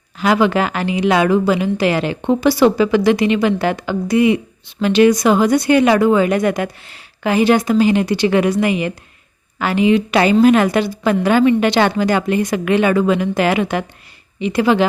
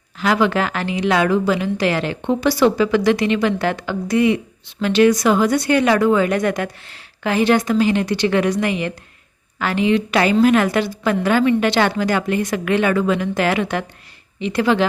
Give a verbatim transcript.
हा बघा आणि लाडू बनून तयार आहे। खूपच सोप्या पद्धतीने बनतात, अगदी म्हणजे सहजच हे लाडू वळले जातात, काही जास्त मेहनतीची गरज नाही आहे। आणि टाईम म्हणाल तर पंधरा मिनिटाच्या आतमध्ये आपले हे सगळे लाडू बनून तयार होतात। इथे बघा